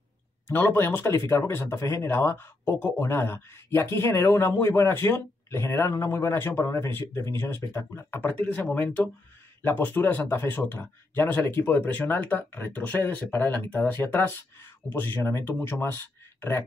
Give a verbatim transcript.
No lo podíamos calificar porque Santa Fe generaba poco o nada. Y aquí generó una muy buena acción, le generaron una muy buena acción para una definición espectacular. A partir de ese momento, la postura de Santa Fe es otra. Ya no es el equipo de presión alta, retrocede, se para de la mitad hacia atrás, un posicionamiento mucho más reactivo.